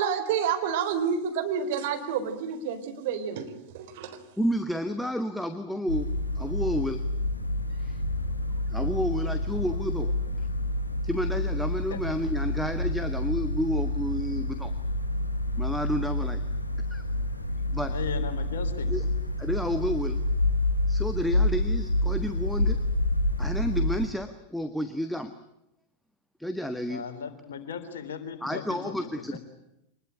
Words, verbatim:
Cái áo của nó như cái miếng cái nào chụp mà chỉ được tiền chỉ có bao nhiêu? Ủa miếng cái này bao nhiêu cả abu con ngủ abu ngủ abu ngủ là chú ngủ bữa tổ. Chỉ mà đại gia cảm ơn mấy anh nhàn cái đại gia cảm ơn bữa ngủ bữa tổ. Mà là đun đá vào lại. But I don't know will. So the reality is, I did want it. I don't dementia or coaching gum. I told over fix it.